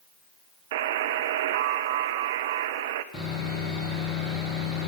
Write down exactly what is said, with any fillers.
(no speech)